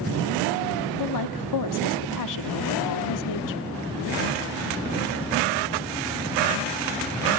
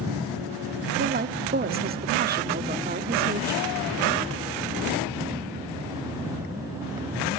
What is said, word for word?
Well, life's full of hidden passion overall. Who's your champion?